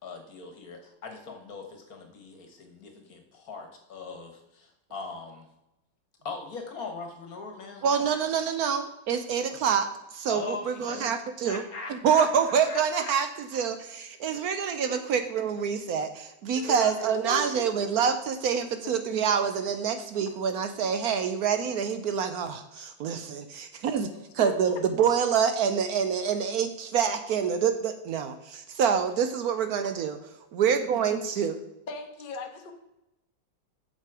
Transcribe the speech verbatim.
uh, deal here. I just don't know if it's going to be a significant part of. Um, oh yeah, come on, entrepreneur man. Well, no, no, no, no, no. It's eight o'clock. So oh, what we're going to have to do, what we're going to have to do, is we're going to give a quick room reset, because Onaje would love to stay here for two or three hours, and then next week when I say, "Hey, you ready?" then he'd be like, "Oh, listen, because the, the boiler and the and the, and the H V A C and the, the, the no." So this is what we're going to do. We're going to.